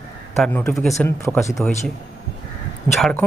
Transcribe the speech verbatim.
তার নোটিফিকেশন প্রকাশিত হয়েছে। ঝাড়খণ্ড